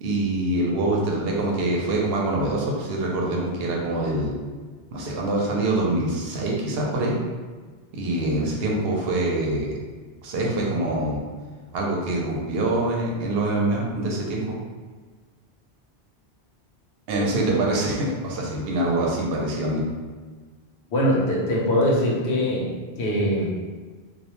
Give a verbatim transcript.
Y el WoW, el tres D, como que fue como algo novedoso. Si recordemos que era como del, no sé cuándo habrá salido, dos mil seis quizás por ahí. Y en ese tiempo fue, no sé, fue como algo que rompió en, en los M M O de ese tiempo. Eh, ¿sí te parece? O sea, si opina algo así parecido a mí. Bueno, te, te puedo decir que, que